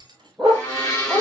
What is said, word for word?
(no speech)